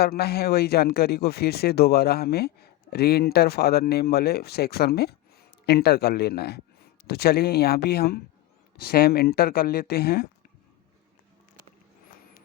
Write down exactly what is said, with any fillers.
करना है वही जानकारी को फिर से दोबारा हमें री इंटर फादर नेम वाले सेक्शन में इंटर कर लेना है। तो चलिए यहाँ भी हम सेम इंटर कर लेते हैं।